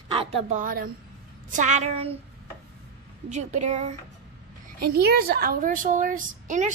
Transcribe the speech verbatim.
at the bottom. Saturn, Jupiter, and here's the outer solars, inner